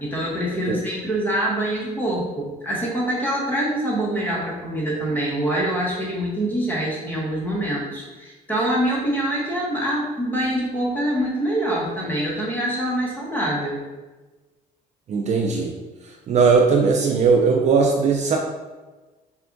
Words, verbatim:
Então eu prefiro sempre usar a banha de porco. Assim, contar que ela traz um sabor melhor para a comida também. O óleo eu acho ele muito indigesto em alguns momentos. Então a minha opinião é que a, a banha de porco ela é muito melhor também. Eu também acho ela mais saudável. Entendi. Não, eu também, assim, eu, eu gosto desse